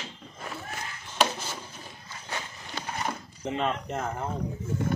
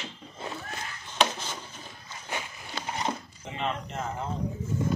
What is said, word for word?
Kena ya,